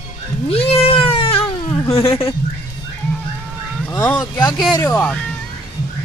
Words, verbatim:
ओ, क्या कह रहे हो आप?